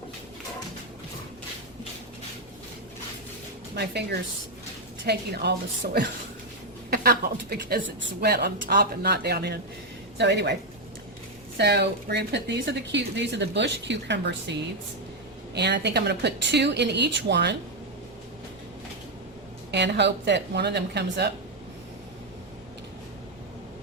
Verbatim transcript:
My finger's taking all the soil out because it's wet on top and not down in. So anyway, so we're going to put, these are the cu these are the bush cucumber seeds, and I think I'm going to put two in each one and hope that one of them comes up.